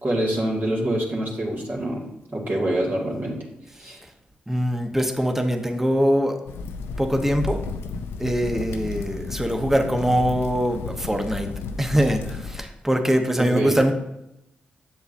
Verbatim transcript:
¿Cuáles son de los juegos que más te gustan o, o que juegas normalmente? Mm, pues como también tengo poco tiempo, eh, suelo jugar como Fortnite. Porque pues a mí Ok. me gustan